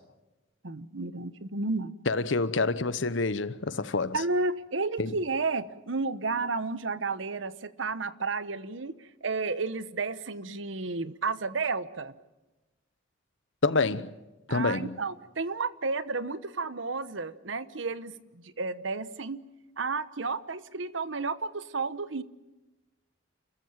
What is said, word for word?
Tá, Mirante do Namá. Quero que, eu, quero que você veja essa foto. Ah, ele que é um lugar onde a galera, você tá na praia ali, é, eles descem de asa delta? Também. Também. Ah, então. Tem uma pedra muito famosa, né, que eles é, descem. Ah, aqui, ó, tá escrito, ó, o melhor pôr do sol do Rio.